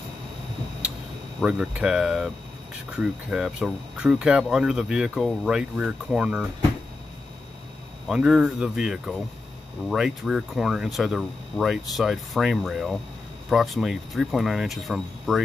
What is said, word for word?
Regular cab, crew cab. So crew cab under the vehicle, right rear corner. Under the vehicle, right rear corner inside the right side frame rail, approximately three point nine inches from brake